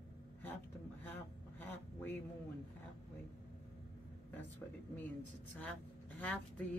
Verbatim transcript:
Half the half halfway moon, halfway. That's what it means. It's half half the